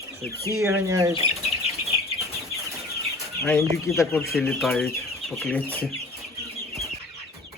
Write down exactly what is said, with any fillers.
що ці ганяють. А індюки так взагалі літають по клітці.